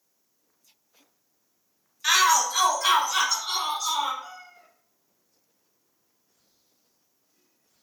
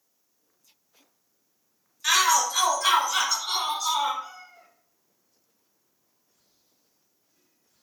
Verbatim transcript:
Ow, ow, ow, ow, ow, ow.